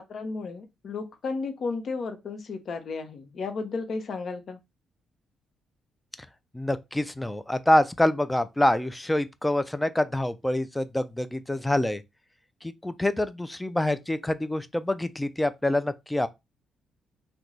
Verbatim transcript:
पात्रांमुळे लोकांनी कोणते वर्तन स्वीकारले आहे, याबद्दल काही सांगाल का? नक्कीच ना हो. आता आजकाल बघा आपलं आयुष्य इतकं असं नाही का धावपळीचं, दगदगीचं झालंय, की कुठे तर दुसरी बाहेरची एखादी गोष्ट बघितली ती आपल्याला नक्की